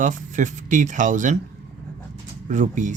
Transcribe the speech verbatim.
of fifty thousand rupees.